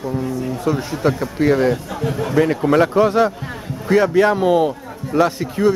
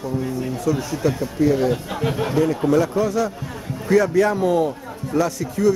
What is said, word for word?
Non sono riuscito a capire bene com'è la cosa. Qui abbiamo la security